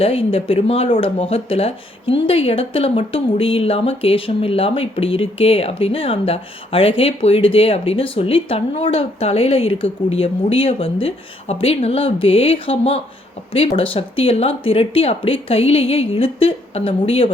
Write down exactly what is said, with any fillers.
இந்த பெருமாளோட முகத்தில் இந்த இடத்துல மட்டும் முடி இல்லாமல் கேசம் இல்லாமல் இப்படி இருக்கே அப்படின்னு அந்த அழகே போயிடுதே அப்படின்னு சொல்லி தன்னோட தலையில் இருக்கக்கூடிய முடியை வந்து அப்படியே நல்லா வேகமாக அப்படியே சக்தியெல்லாம் திரட்டி அப்படியே கையிலேயே இழுத்து அந்த முடியை